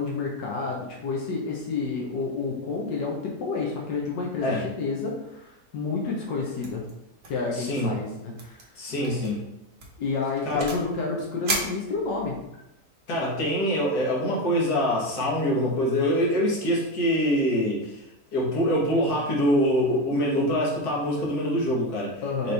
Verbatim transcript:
de mercado, tipo, esse, esse, o, o Kong, ele é um triplo A, só que ele é de uma empresa é. chinesa muito desconhecida, que é a Game Science, né? Sim, sim. E aí, cara, quando eu quero obscura, eles têm o nome. Cara, tem é, alguma coisa, sound, alguma coisa, eu, eu, eu esqueço porque eu pulo, eu pulo rápido o, o menu pra escutar a música do menu do jogo, cara. Uhum. É,